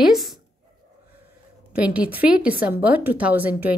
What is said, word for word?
is twenty-third December two thousand twenty.